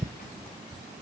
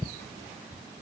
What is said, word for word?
(no speech)